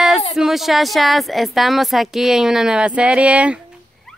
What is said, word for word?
Muchachas, estamos aquí en una nueva serie.